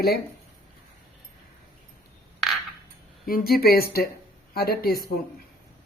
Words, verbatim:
ഇഞ്ചി പേസ്റ്റ് അര ടീസ്പൂൺ,